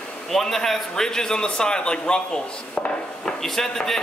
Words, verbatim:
One that has ridges on the side like ruffles. You set the dish